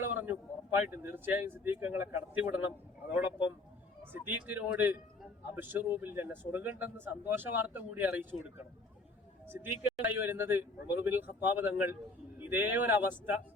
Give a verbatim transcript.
പറഞ്ഞു ഉറപ്പായിട്ടും തീർച്ചയായും സിദ്ദീഖങ്ങളെ കടത്തിവിടണം. അതോടൊപ്പം സിദ്ദീഖിനോട് അബ്ശിറൂബിൽ ജന്ന സ്വർഗ്ഗമുണ്ടെന്ന് സന്തോഷ വാർത്ത കൂടി അറിയിച്ചു കൊടുക്കണം. സിദ്ദീഖായി വരുന്നത് ഉമർ ബിൻ ഖത്താബ് തങ്ങൾ ഇതേ ഒരവസ്ഥ